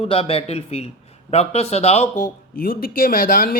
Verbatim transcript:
To the battle field. Doctor सदाओ को युद्ध के मैदान में